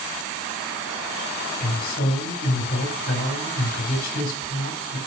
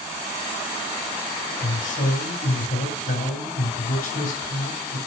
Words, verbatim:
And so in the hotel into which he was